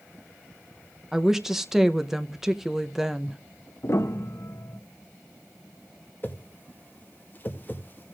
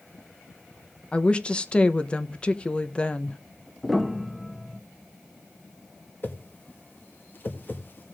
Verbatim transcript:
I wished to stay with them, particularly then.